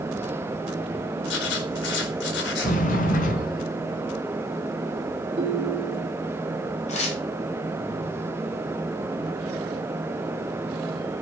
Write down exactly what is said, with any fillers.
(no speech)